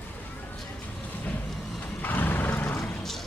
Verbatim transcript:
(no speech)